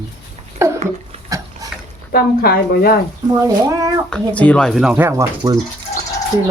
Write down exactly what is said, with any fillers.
ตั้มขายบ่ย่ายบ่แล้วสี่ร้อยพี่น้องแพงวะเบิ่ง